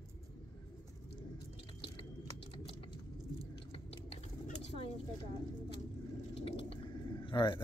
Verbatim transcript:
It's fine if they got it. All right.